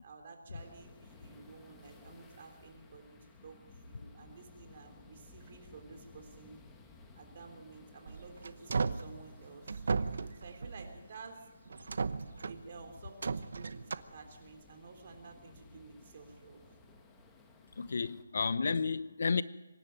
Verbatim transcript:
I would actually, you know, like I won't have anybody to talk to, and this thing I'm receiving from this person at that moment, I might not get it from someone else. So I feel like it has a, um, something to do with attachment and also another thing to do with self love. Okay, um let me let me